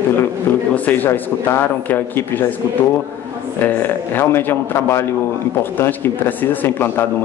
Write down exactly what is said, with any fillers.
Pelo, pelo que vocês já escutaram, que a equipe já escutou, é, realmente é um trabalho importante que precisa ser implantado no